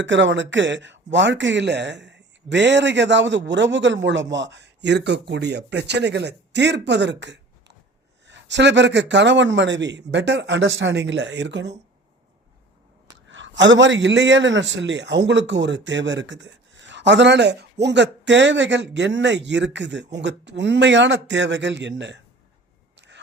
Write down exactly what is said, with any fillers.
இருக்கிறவனுக்கு வாழ்க்கையில் வேறு ஏதாவது உறவுகள் மூலமாக இருக்கக்கூடிய பிரச்சனைகளை தீர்ப்பதற்கு சில பேருக்கு கணவன் மனைவி பெட்டர் அண்டர்ஸ்டாண்டிங்கில் இருக்கணும். அது மாதிரி இல்லையேன்னு சொல்லி அவங்களுக்கு ஒரு தேவை இருக்குது. அதனால் உங்கள் தேவைகள் என்ன இருக்குது, உங்கள் உண்மையான தேவைகள் என்ன,